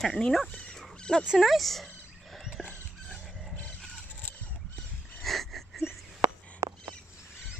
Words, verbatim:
Certainly not. Not so nice.